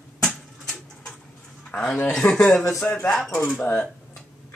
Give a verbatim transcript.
I don't know if I said that one, but